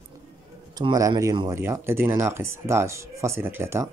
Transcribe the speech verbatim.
ثم العملية الموالية، لدينا ناقص إحدى عشر فاصلة ثلاثة